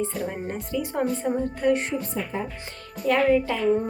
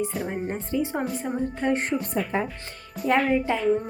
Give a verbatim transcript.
सर्वांना श्री स्वामी समर्थ, शुभ सकाळ. यावेळी टायमिंग